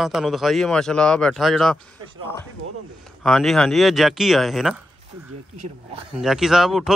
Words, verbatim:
ਤੁਹਾਨੂੰ ਦਿਖਾਈਏ ਮਾਸ਼ਾਅੱਲਾ ਬੈਠਾ ਜਿਹੜਾ ਹਾਂਜੀ ਹਾਂਜੀ ਇਹ ਜੈਕੀ ਆ ਇਹ ਨਾ ਜੈਕੀ ਸ਼ਰਮਾ ਜੈਕੀ ਸਾਹਿਬ ਉੱਠੋ